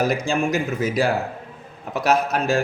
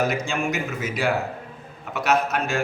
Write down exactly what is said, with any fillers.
Baliknya mungkin berbeda. Apakah Anda